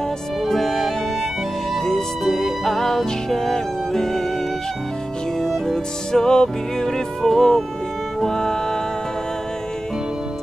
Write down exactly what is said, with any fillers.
This day I'll cherish. You look so beautiful in white.